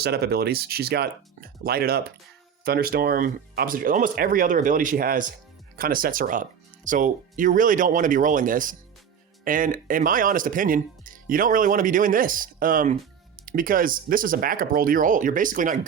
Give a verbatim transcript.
setup abilities. She's got Light It Up, Thunderstorm, opposite, almost every other ability she has kind of sets her up. So you really don't want to be rolling this. And in my honest opinion, you don't really want to be doing this um, because this is a backup roll to your ult. You're basically not